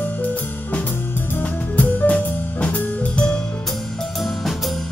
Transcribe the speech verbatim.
(no speech)